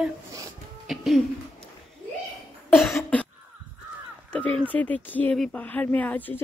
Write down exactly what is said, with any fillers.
तो फ्रेंड्स ये देखिए अभी बाहर में आज